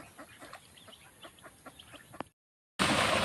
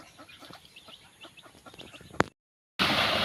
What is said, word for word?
(no speech)